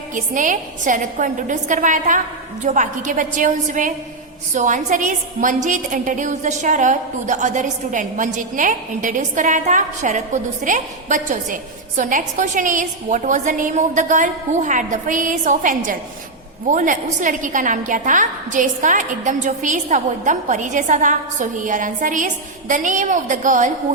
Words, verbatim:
किसने? शरद को इंट्रोड्यूस करवाया था, जो बाकी के बच्चे उसमें। So answer is Manjit introduce the Sharad to the other student. Manjit ने इंट्रोड्यूस कराया था शरद को दूसरे बच्चों से। So next question is what was the name of the girl who had the face of angel. वो उस लड़की का नाम क्या था जिसका एकदम जो फेस था वो एकदम परी जैसा था। So here answer is the name of the girl who